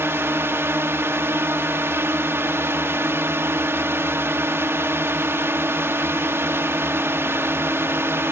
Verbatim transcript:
(no speech)